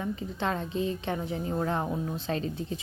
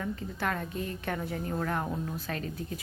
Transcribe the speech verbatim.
কিন্তু তার আগে কেন জানি ওরা অন্য সাইডের দিকে